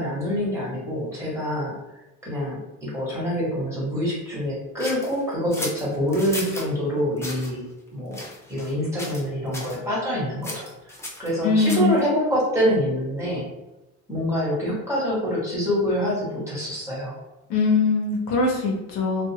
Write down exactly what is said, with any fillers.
안 졸린 게 아니고 제가 그냥 이거 전화기 보면서 무의식 중에 끄고 그것조차 모를 정도로 이 뭐 이런 인스타그램이나 이런 거에 빠져 있는 거죠. 그래서 음. 시도를 해본 것들은 있는데 뭔가 이렇게 효과적으로 지속을 하지 못했었어요. 음 그럴 수 있죠.